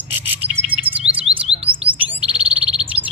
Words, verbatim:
(no speech)